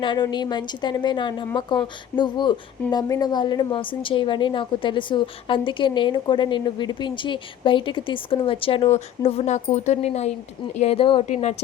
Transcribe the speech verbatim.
నాను నీ మంచితనమే నా నమ్మకం. నువ్వు నమ్మిన వాళ్ళను మోసం చేయవని నాకు తెలుసు. అందుకే నేను కూడా నిన్ను విడిపించి బయటికి తీసుకుని వచ్చాను. నువ్వు నా కూతుర్ని నా ఇంటి ఏదో ఒకటి నచ్చ